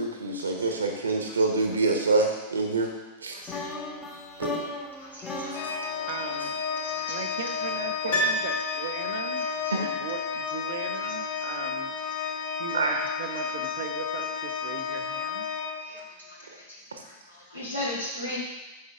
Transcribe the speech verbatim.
So I guess I can still do B S I in here. Um, and I can't pronounce your name, but Buena, or Buena, um, if you want to come up and play with us, just raise your hand. You said it's three.